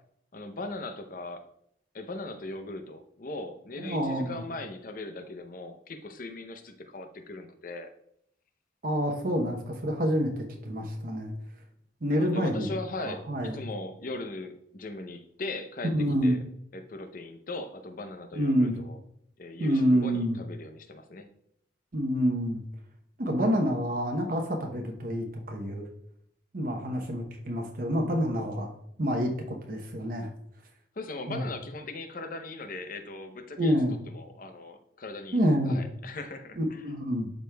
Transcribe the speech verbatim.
あの、バナナとか、え、バナナとヨーグルトを寝る1時間あ前に食べるだけでも結構睡眠の質って変わってくるので、あ、ああ、そうなんですか。それ初めて聞きましたね。寝るなので私前にですか？ははい、いつはい。も夜ジムに行って帰うってきて、ん、え、プロテインと、あとバナナとヨーグルトうん、を、えーう夕食後に食べん、るようにしてますね。うん。なんかバナナは、なんか朝食べるといいとかいう、まあ話も聞きますけど、まあバナナは、まあいいってことですよね。そうですね、もうバナナは基本的に体にいいので、えっと、ぶっちゃけいつとってええ、も、あの、体にいいです。はい。ええ、うん、